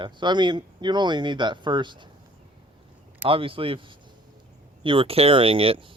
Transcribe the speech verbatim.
So I mean, you'd only need that first. Obviously, if you were carrying it,